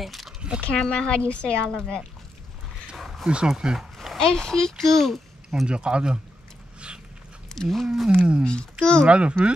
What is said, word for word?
The camera, how do you say all of it? It's okay. It's too. 먼저 까자. 음. Good.